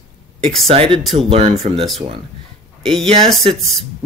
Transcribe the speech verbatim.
Excited to learn from this one. Yes, it's